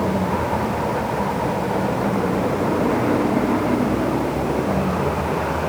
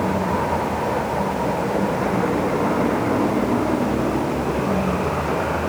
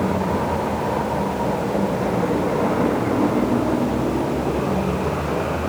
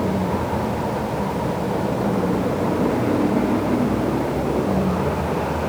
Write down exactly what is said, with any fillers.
(no speech)